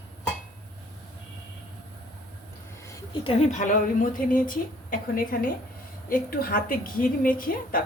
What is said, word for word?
এটা আমি ভালোভাবে মথে নিয়েছি। এখন এখানে একটু হাতে ঘি মেখে